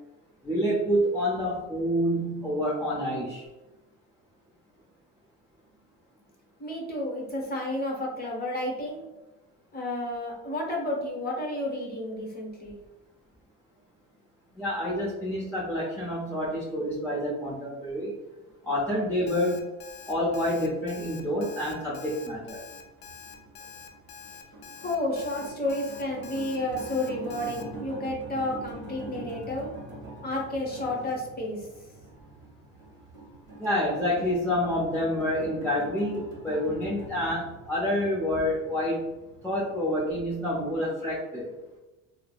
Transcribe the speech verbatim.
Really put on the food over on ice. Me too. It's a sign of a clever writing. Uh, what about you? What are you reading recently? Yeah, I just finished a collection of short stories by the contemporary author. They were all quite different in tone and subject matter. Oh, short stories can be uh, so rewarding. You get a complete narrative arc in a shorter space. Yeah, exactly. Some of them were incredibly poignant and others were quite thought-provoking. It's not more abstract.